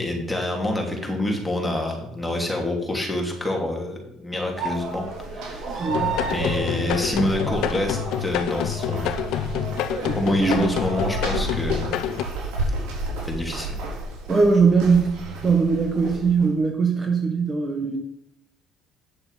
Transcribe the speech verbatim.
Et dernièrement, on a fait Toulouse. Bon, on a, on a réussi à recrocher au score euh, miraculeusement. Et si Monaco reste dans son... comment il joue en ce moment, je pense que c'est difficile. Ouais, moi je veux bien l'histoire de Monaco aussi. Monaco c'est très solide. Hein.